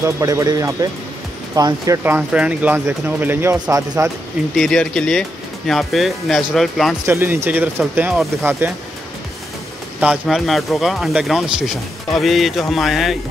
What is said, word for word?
तो बड़े बड़े यहाँ पे कांच के ट्रांसपेरेंट ग्लास देखने को मिलेंगे और साथ ही साथ इंटीरियर के लिए यहाँ पे नेचुरल प्लांट्स। चलिए नीचे की तरफ चलते हैं और दिखाते हैं ताजमहल मेट्रो का अंडरग्राउंड स्टेशन। तो अभी ये जो हम आए हैं